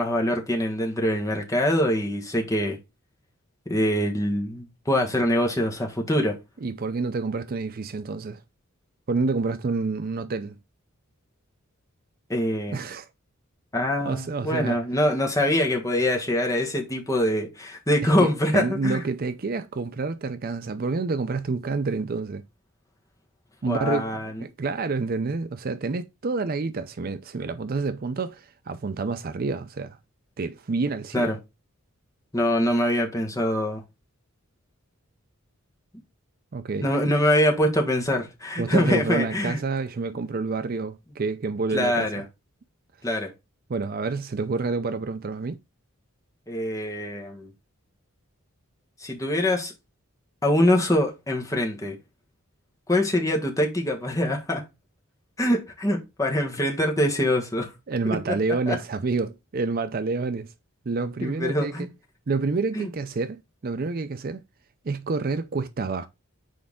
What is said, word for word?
más valor tienen dentro del mercado y sé que eh, puedo hacer negocios a futuro. ¿Y por qué no te compraste un edificio entonces? ¿Por qué no te compraste un, un hotel? Eh, O ah, sea, o sea, bueno, no, no sabía que podía llegar a ese tipo de, de es que compra. lo que te quieras comprar te alcanza. ¿Por qué no te compraste un country entonces? Un barrio, Juan, eh, claro, ¿entendés? O sea, tenés toda la guita. Si me, si me la apuntás a ese punto, apuntá más arriba. O sea, te viene al cielo. claro, no, no me había pensado, Ok, no, no me había puepuesto a pensar. vos te vas a Me- comprar me- una casa y yo me compro el barrio que, que envuelve la casa. Claro, claro. Bueno, a ver, ¿se te ocurre algo para preguntarme a mí? Eh, si tuvieras a un oso enfrente, ¿cuál sería tu táctica para, para enfrentarte a ese oso? El mataleones, amigo, el mataleones. Lo primero que Pero, hay que, lo primero que hay que hacer, lo primero que hay que hacer es correr cuesta abajo.